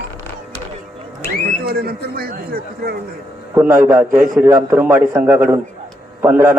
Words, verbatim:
पुन्हा एकदा जय श्रीराम तरुणवाडी संघाकडून पंधरा